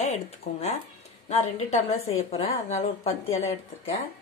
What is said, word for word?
எடுத்துக்கோங்க. நான் ரெண்டு டம்ளர் செய்ய போறேன், அதனால ஒரு பத்து இலை எடுத்துக்கேன்.